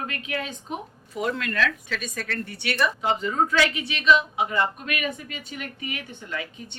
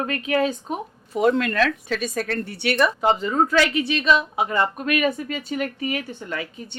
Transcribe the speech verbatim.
Bake किया है इसको फोर मिनट थर्टी सेकेंड दीजिएगा। तो आप जरूर ट्राई कीजिएगा। अगर आपको मेरी रेसिपी अच्छी लगती है तो इसे लाइक कीजिए।